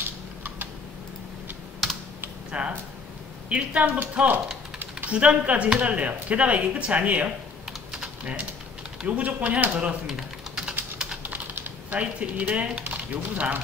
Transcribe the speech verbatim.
자, 일 단부터 구 단까지 해달래요. 게다가 이게 끝이 아니에요. 네, 요구 조건이 하나 더 들어왔습니다. 사이트 일의 요구사항